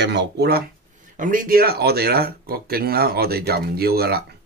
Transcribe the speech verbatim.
蘑菇啦。咁呢啲咧，我哋咧個莖啦，我哋就唔要噶啦。